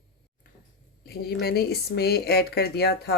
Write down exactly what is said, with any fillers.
जी मैंने इसमें ऐड कर दिया था